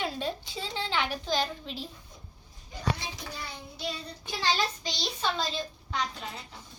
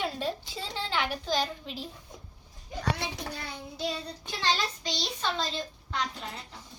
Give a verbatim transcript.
ഉണ്ട്. പക്ഷെ ഇതിനകത്ത് വേറൊരു പിടി. എന്നിട്ട് ഞാൻ എൻ്റെ നല്ല സ്പേസ് ഉള്ളൊരു പാത്രമാണ് കേട്ടോ.